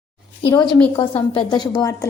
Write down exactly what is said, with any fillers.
ఈరోజు మీకోసం పెద్ద శుభవార్త